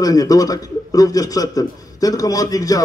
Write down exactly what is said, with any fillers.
Było tak również przedtem. Ten komornik działa.